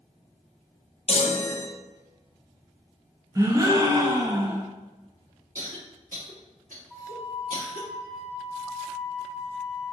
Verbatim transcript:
(no speech)